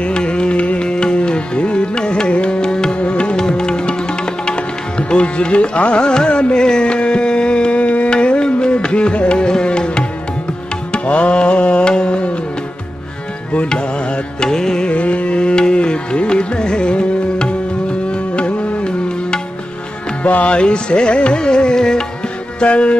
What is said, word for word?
भी नहीं, उज्र आने में भी है और बुलाते भी नहीं। बाइसे तर